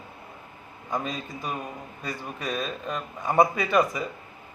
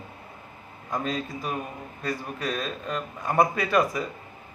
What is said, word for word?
আমি কিন্তু ফেসবুকে আমার পেজ আছে,